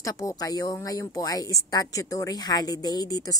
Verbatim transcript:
Kapo kayo, ngayon po ay statutory holiday dito